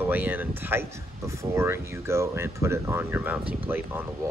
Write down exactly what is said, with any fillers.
way in and tight before you go and put it on your mounting plate on the wall.